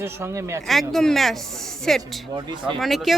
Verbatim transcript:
এর সঙ্গে ম্যাচ একদম ম্যাচ সেট মানে কেউ